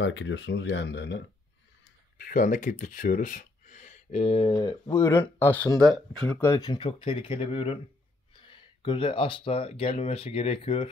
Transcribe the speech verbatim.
Fark ediyorsunuz yandığını. Şu anda kilitli tutuyoruz. Ee, bu ürün aslında çocuklar için çok tehlikeli bir ürün. Göze asla gelmemesi gerekiyor.